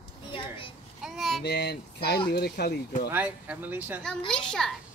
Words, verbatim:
The oven. And then, and then Kylie, so, what did Kylie draw? Right, and Melisha? No, Melisha.